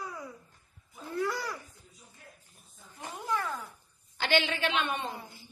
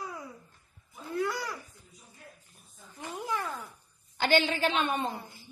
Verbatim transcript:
Adel, regal mama mo.